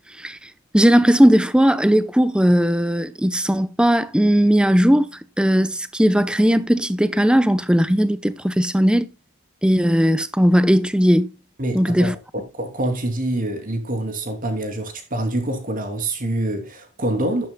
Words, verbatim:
J'ai l'impression des fois, les cours, euh, ils sont pas mis à jour, euh, ce qui va créer un petit décalage entre la réalité professionnelle et euh, ce qu'on va étudier. Mais Donc des attends, fois, quand, quand- quand tu dis euh, les cours ne sont pas mis à jour, tu parles du cours qu'on a reçu, euh, qu'on donne?